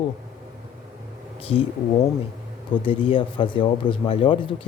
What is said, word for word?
que o homem poderia fazer obras maiores do que